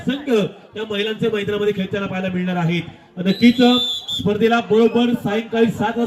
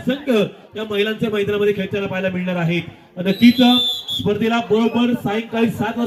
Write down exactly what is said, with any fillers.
असंख्य या महिलांच्या मैदानामध्ये खेळताना पाहायला मिळणार आहेत. नक्कीच स्पर्धेला बरोबर सायंकाळी सात